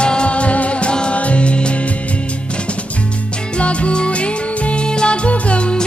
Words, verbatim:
Lagu ini lagu gembira.